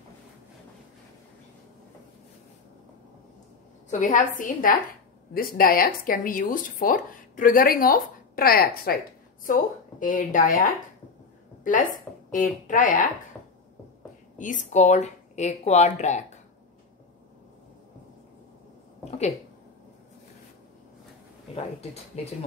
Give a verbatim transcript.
So we have seen that this diacs can be used for triggering of triacs, right? So a diac plus a triac is called a quadrac. Okay, write it little more.